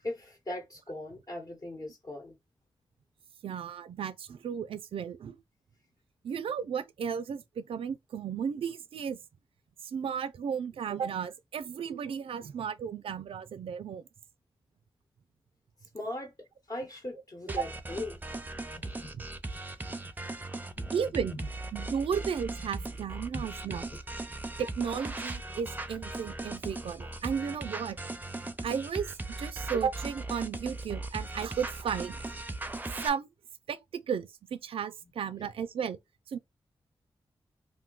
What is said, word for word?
If that's gone, everything is gone. Yeah, that's true as well. You know what else is becoming common these days? Smart home cameras. Everybody has smart home cameras in their homes. Smart, I should do that too. Even doorbells have cameras now. Technology is entering every corner. And you know what? I was just searching on YouTube and I could find some spectacles which has camera as well. So